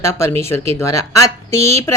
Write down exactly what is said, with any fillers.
परमेश्वर के द्वारा अति